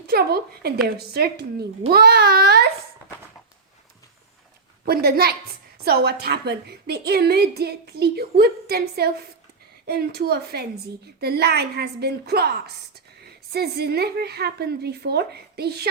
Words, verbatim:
trouble, and there certainly was. When the knights saw what happened, they immediately whipped themselves into a frenzy. The line has been crossed. Since it never happened before, they shot